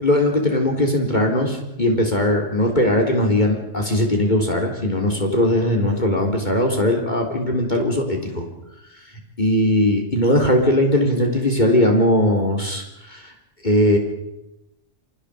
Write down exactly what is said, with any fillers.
Lo en lo que tenemos que centrarnos y empezar, no esperar a que nos digan así se tiene que usar, sino nosotros desde nuestro lado empezar a usar, el- a implementar uso ético y, y no dejar que la inteligencia artificial, digamos, eh,